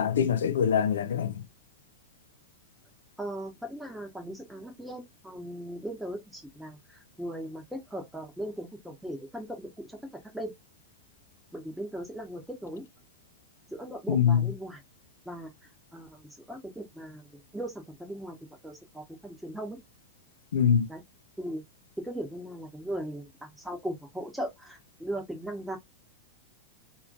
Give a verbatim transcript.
Bạn tin là sẽ vừa làm người làm cái này? Ờ, vẫn là quản lý dự án là pê em, còn bên tớ thì chỉ là người mà kết hợp uh, lên kế hoạch tổng thể để phân công nhiệm vụ cho tất cả các bên. Bởi vì bên tớ sẽ là người kết nối giữa nội bộ ừ. và bên ngoài, và uh, giữa cái việc mà đưa sản phẩm ra bên ngoài thì bọn tớ sẽ có cái phần truyền thông ấy. Ừ. Đấy, thì thì cứ hiểu như là là cái người đằng sau cùng và hỗ trợ đưa tính năng ra.